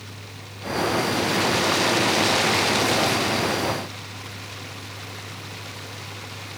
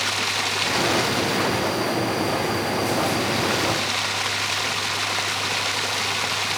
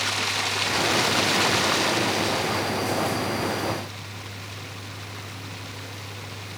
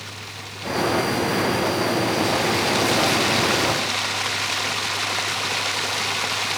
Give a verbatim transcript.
(no speech)